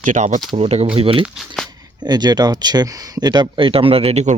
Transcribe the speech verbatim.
যেটা আবাদ করবো, ওটাকে ভুঁই বলি। এই যে এটা হচ্ছে এটা এটা আমরা রেডি করব